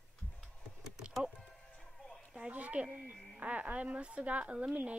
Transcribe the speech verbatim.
Oh, did I just get? I I must have got eliminated.